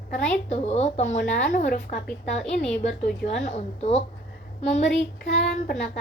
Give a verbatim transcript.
Karena itu, penggunaan huruf kapital ini bertujuan untuk memberikan penekanan